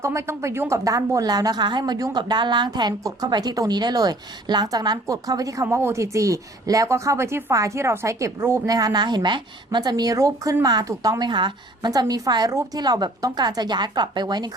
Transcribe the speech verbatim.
ก็ไม่ต้องไปยุ่งกับด้านบนแล้วนะคะให้มายุ่งกับด้านล่างแทนกดเข้าไปที่ตรงนี้ได้เลยหลังจากนั้นกดเข้าไปที่คำว่า โอ ที จี แล้วก็เข้าไปที่ไฟล์ที่เราใช้เก็บรูปนะคะนะเห็นไหมมันจะมีรูปขึ้นมาถูกต้องไหมคะมันจะมีไฟล์รูปที่เราแบบต้องการจะย้ายกลับไปไว้ใน